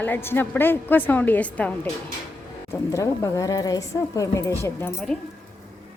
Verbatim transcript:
అలా వచ్చినప్పుడే ఎక్కువ సౌండ్ చేస్తూ ఉంటాయి. తొందరగా బగారా రైస్ పొయ్యి మీద వేసేద్దాం. మరి